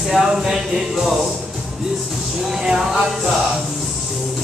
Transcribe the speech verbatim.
Tell men did go. Inhale up dog.